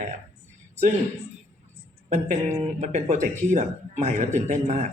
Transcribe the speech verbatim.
ซึ่งมันเป็นมันเป็นโปรเจกต์ที่แบบใหม่และตื่นเต้นมาก